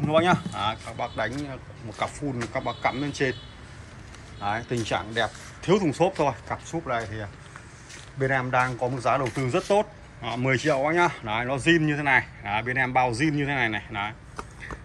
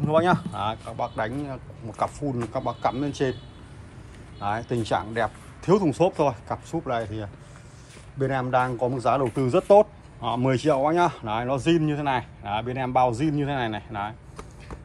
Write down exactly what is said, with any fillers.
các bác nhá. Đấy, các bác đánh một cặp full các bác cắm lên trên. Đấy, tình trạng đẹp, thiếu thùng xốp thôi. Cặp súp này thì bên em đang có một giá đầu tư rất tốt, à, mười triệu các bác nhá. Đấy, nó zin như thế này. Đấy, bên em bao zin như thế này này. Đấy.